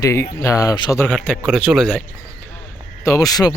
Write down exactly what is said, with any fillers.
সদরঘাট ত্যাগ করে চলে যায়। তো অবশ্য